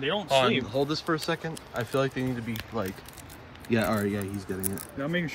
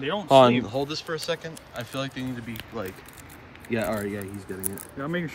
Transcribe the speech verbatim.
They don't sleep. Hold this for a second. I feel like they need to be like... Yeah, all right, yeah, he's getting it. Yeah, I'm making sure.